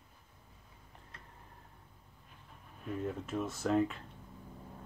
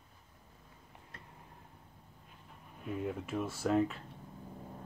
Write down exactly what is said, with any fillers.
Here you have a dual sync.